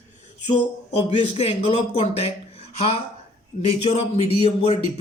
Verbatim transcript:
so obviously angle of contact हा nature of मीडियमवर depend